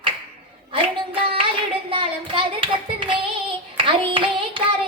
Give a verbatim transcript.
അരുണും നാലിടുന്നാളും കതിർ കത്തുന്നേ അരിയിലെ കര